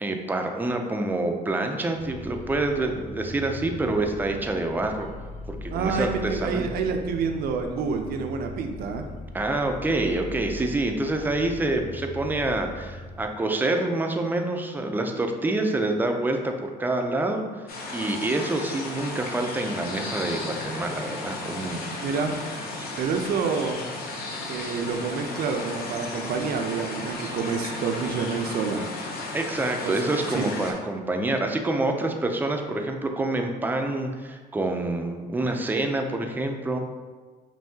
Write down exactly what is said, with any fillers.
eh, para una como plancha, si lo puedes de- decir así, pero está hecha de barro, porque como Ah, es ahí, ahí- artesanal. ahí la estoy viendo en Google, tiene buena pinta, ¿eh? Ah, ok, ok, sí, sí. Entonces ahí se, se pone a, a cocer más o menos las tortillas, se les da vuelta por cada lado y, y eso sí nunca falta en la mesa de Guatemala, ¿verdad? Un- Mira, pero eso eh, lo comés, claro, como para acompañar, digamos, no es que comes tortilla muy sola. exacto, eso es como para Sí, acompañar. Así como otras personas, por ejemplo, comen pan con una cena, por ejemplo.